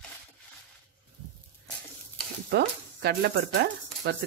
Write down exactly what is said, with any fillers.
இப்போ கடலை பருப்பை வறுத்து